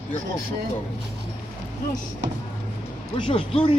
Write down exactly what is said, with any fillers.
Яку фруктову? Ну що? Ви що, здурі?